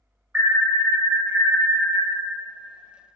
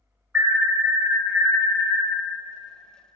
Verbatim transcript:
(no speech)